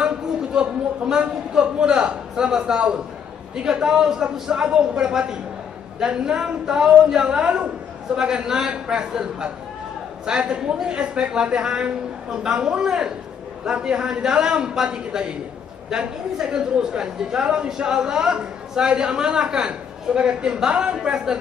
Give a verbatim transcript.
Pemangku Ketua Pemuda, Pemangku Ketua Pemuda selama setahun, tiga tahun selaku seagung kepada parti, dan enam tahun yang lalu sebagai naib presiden parti. Saya tekuni aspek latihan pembangunan, latihan di dalam parti kita ini. Dan ini saya akan teruskan. Jika insya Allah saya diamanahkan sebagai timbalan presiden